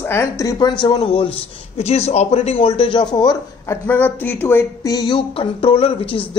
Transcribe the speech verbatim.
and three point seven volts, which is operating voltage of our Atmega three two eight P U controller, which is